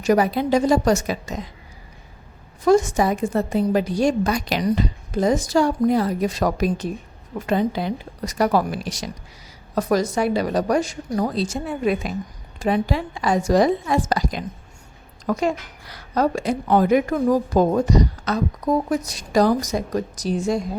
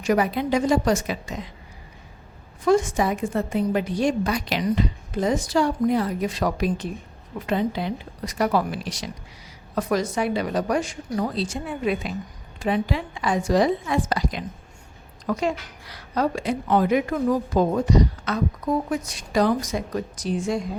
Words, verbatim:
जो backend developers करते हैं। Full stack is nothing but ये बैकएंड प्लस जो आपने आगे शॉपिंग की फ्रंट एंड, उसका combination. A full stack developer should know each and everything, front end as well as back and. Okay, अब in order to know both आपको कुछ terms है, कुछ चीज़ें हैं